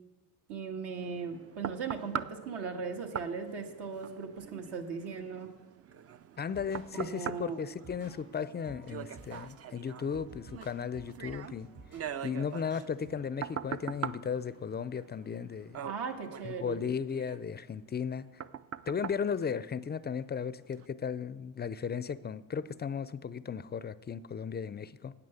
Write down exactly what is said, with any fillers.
y me, pues no sé, me compartes como las redes sociales de estos grupos que me estás diciendo. Ándale, sí, sí, sí, porque sí tienen su página en, este, en YouTube y su canal de YouTube y, y no nada más platican de México, ¿eh? Tienen invitados de Colombia también, de, ah, de Bolivia, de Argentina. Te voy a enviar unos de Argentina también para ver qué, qué tal la diferencia con, creo que estamos un poquito mejor aquí en Colombia y en México.